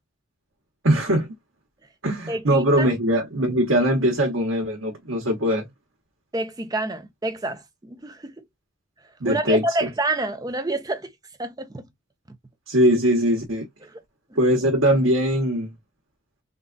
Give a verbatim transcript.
No, pero Tequila, mexica- mexicana empieza con M, no, no se puede. Texicana, Texas. De Una fiesta Texas. texana, una fiesta texana. Sí, sí, sí, sí. Puede ser también.